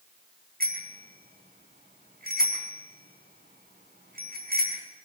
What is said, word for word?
(no speech)